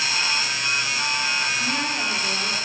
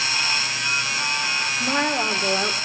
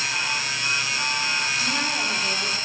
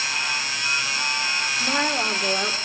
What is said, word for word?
Tomorrow I'll go out